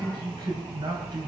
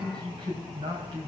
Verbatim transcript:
think you could not do